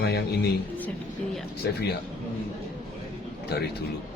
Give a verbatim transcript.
Yang ini Sevilla. Sevilla. Hmm. Dari dulu.